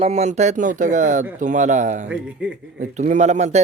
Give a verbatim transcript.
मला म्हणता येत नव्हतं का तुम्हाला तुम्ही मला म्हणताय